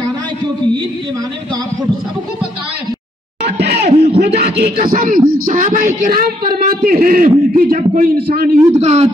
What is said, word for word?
रहा है क्योंकि ईद के बारे में तो आपको सबको पता है। खुदा की कसम, सहाबाए किराम फरमाते हैं कि जब कोई इंसान ईदगाह